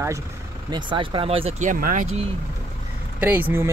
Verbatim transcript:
Mensagem para nós aqui é mais de três mil